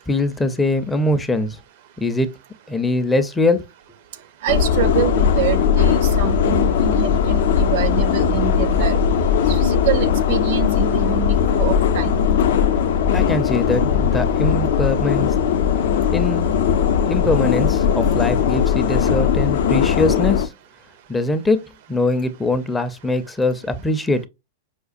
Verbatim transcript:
feels the same emotions. Is it any less real? I struggle with that. There is something inherently valuable in their life. Physical experience in the unique flow of time. I can say that the impermanence in impermanence of life gives it a certain preciousness, doesn't it? Knowing it won't last makes us appreciate it.